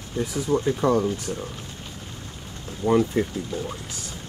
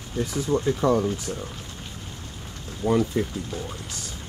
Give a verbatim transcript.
This is what they call themselves. The one fifty boys.